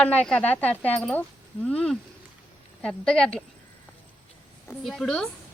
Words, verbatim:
ఉన్నాయి కదా తడితేగలు పెద్ద గడ్డలు. ఇప్పుడు